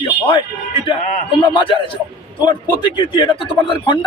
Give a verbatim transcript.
হয় এটা তোমরা মাজারে যাও, তোমার প্রতিকৃতি, এটা তো তোমাদের খন্ড